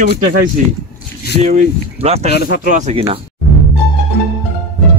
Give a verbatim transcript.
বুঝতে চাইছি যে ওই রাস্তাঘাটে ছাত্র আছে কিনা।